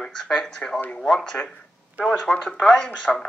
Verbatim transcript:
expect it or you want it, we always want to blame somebody.